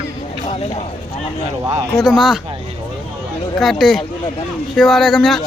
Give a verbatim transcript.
ကိုသမားကတ်တေးရှိပါတယ်ခင်ဗျ